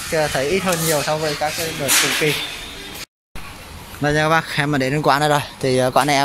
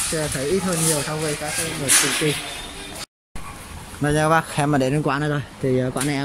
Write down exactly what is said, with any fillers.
thấy ít hơn nhiều so với các cái đợt cùng kỳ. Đây nha các bác, em mà đến đến quán này rồi thì quán này em